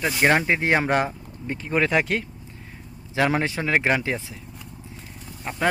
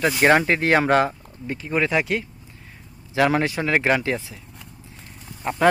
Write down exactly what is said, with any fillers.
একটা গ্যারান্টি দিয়ে আমরা বিক্রি করে থাকি, জার্মানেশনের গ্যারান্টি আছে। আপনার